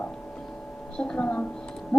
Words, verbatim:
Przykro nam.